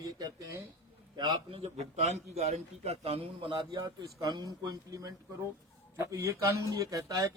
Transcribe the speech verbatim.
ये कहते हैं कि आपने जब भुगतान की गारंटी का कानून बना दिया तो इस कानून को इम्प्लीमेंट करो, क्योंकि ये कानून ये कहता है कि